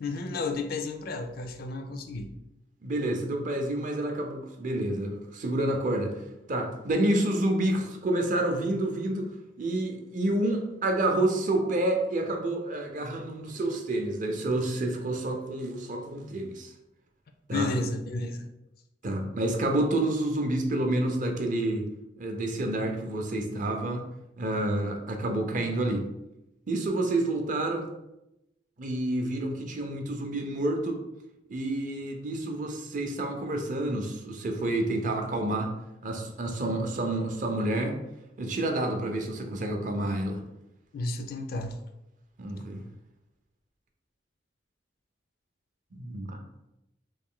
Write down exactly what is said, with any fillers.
Uhum, não, eu dei pezinho pra ela, porque eu acho que ela não ia conseguir. Beleza, você deu o pezinho, mas ela acabou. Beleza, segurando a corda. Tá. Daí nisso os zumbis começaram vindo, vindo, e, e um agarrou seu pé e acabou eh, agarrando um dos seus tênis. Daí o seu- você ficou só com, só com o tênis. Tá, Beleza, beleza. tá. Mas acabou todos os zumbis, pelo menos daquele, eh, desse andar que você estava, ah, acabou caindo ali. Isso vocês voltaram e viram que tinha muito zumbi morto. E nisso vocês estavam conversando. Você foi tentar acalmar a, su- a sua, a sua, a sua mulher. Tira dado para ver se você consegue acalmar ela. Deixa eu tentar. Vamos ver.